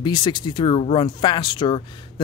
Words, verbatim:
B sixty-three will run faster than